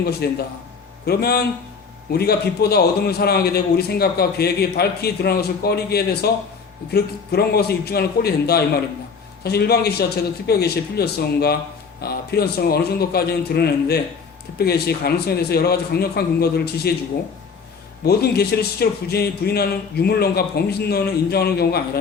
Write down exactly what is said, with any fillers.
것이 된다. 그러면 우리가 빛보다 어둠을 사랑하게 되고 우리 생각과 계획이 밝히 드러나는 것을 꺼리게 돼서 그런 것을 입증하는 꼴이 된다 이 말입니다. 사실 일반 계시 자체도 특별 계시의 필요성과 아, 필연성을 어느 정도까지는 드러내는데 특별 계시의 가능성에 대해서 여러 가지 강력한 근거들을 지시해주고 모든 계시를 실제로 부인하는 유물론과 범신론을 인정하는 경우가 아니라